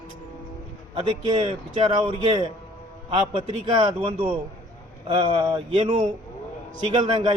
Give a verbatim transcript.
ಅದಕ್ಕೆ ಬಿಚಾರ ಅವ್ರಿಗೆ ಆ ಪತ್ರಿಕಾ ಅದು ಒಂದು ಏನೂ ಸಿಗಲ್ದಂಗೆ